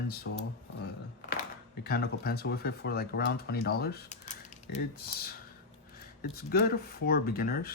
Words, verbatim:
pencil, uh, mechanical pencil with it for like around twenty dollars. It's it's good for beginners.